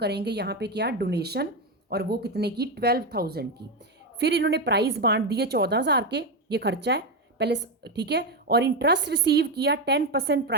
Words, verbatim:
करेंगे यहाँ पे क्या, डोनेशन, और वो कितने की, ट्वेल्व थाउजेंड की। फिर इन्होंने प्राइस बांट दिए चौदह हज़ार के, ये खर्चा है पहले, ठीक है। और इंटरेस्ट रिसीव किया टेन परसेंट